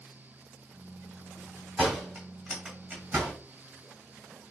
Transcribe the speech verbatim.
(no speech)